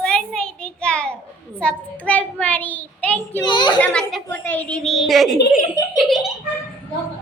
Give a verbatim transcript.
Subscribe ಮಾಡಿ. Thank you. ನಮ್ಮ ಅತ್ತೆ ಫೋಟೋ ಇಡೀರಿ.